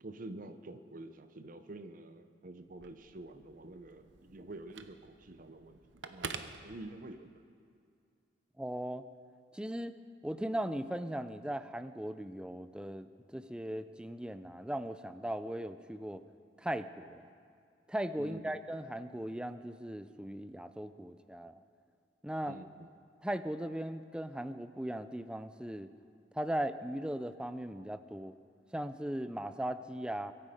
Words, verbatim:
都是那种中国的假气料，所以呢，三十泡在吃完的话，那个一定会有一个口气上的问题，嗯，一定会有的。哦，其实我听到你分享你在韩国旅游的这些经验啊，让我想到我也有去过泰国，泰国应该跟韩国一样，就是属于亚洲国家了。那泰国这边跟韩国不一样的地方是，它在娱乐的方面比较多。像是马杀鸡啊，